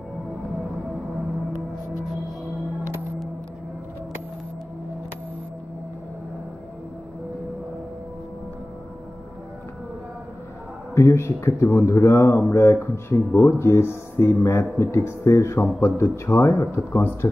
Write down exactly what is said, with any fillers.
প্রিয় শিক্ষার্থী বন্ধুরা, আমরা এখন শিখব জিএসসি ম্যাথমেটিক্সের সম্পাদ্য ছয় অর্থাৎ কনস্ট্রাক্ট